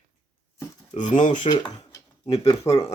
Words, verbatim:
Знову ж не перфор...